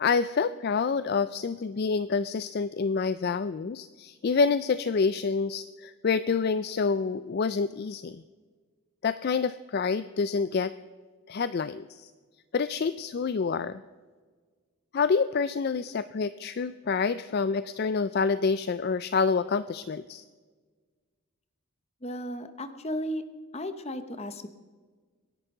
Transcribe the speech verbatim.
I felt proud of simply being consistent in my values, even in situations where doing so wasn't easy. That kind of pride doesn't get headlines, but it shapes who you are. How do you personally separate true pride from external validation or shallow accomplishments? Well, actually, I try to ask